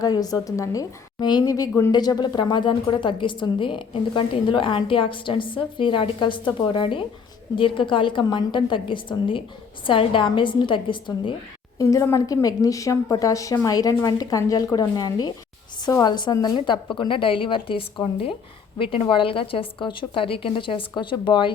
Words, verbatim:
Use అవుతుందండి. Main ఇవి గుండె జబ్బుల ప్రమాదాన్ని కూడా తగ్గిస్తుంది. ఎందుకంటే ఇందులో యాంటీ ఆక్సిడెంట్స్ ఫ్రీ రాడికల్స్తో పోరాడి దీర్ఘకాలిక మంటను తగ్గిస్తుంది, సెల్ డ్యామేజ్ని తగ్గిస్తుంది. ఇందులో మనకి మెగ్నీషియం, పొటాషియం, ఐరన్ వంటి ఖనిజాలు కూడా ఉన్నాయండి. సో అలసందల్ని తప్పకుండా డైలీ వారు తీసుకోండి. వీటిని వడలుగా చేసుకోవచ్చు, కర్రీ కింద చేసుకోవచ్చు, బాయిల్